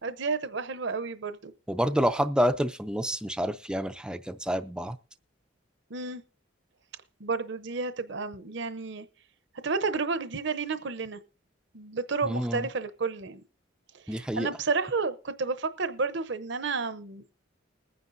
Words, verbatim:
دي هتبقى حلوة قوي برضو. وبرضه لو حد عطل في النص مش عارف يعمل حاجة نساعد بعض. مم. برضو دي هتبقى يعني هتبقى تجربة جديدة لينا كلنا، بطرق مم. مختلفة للكل يعني. دي انا حقيقة. بصراحة كنت بفكر برضو في ان انا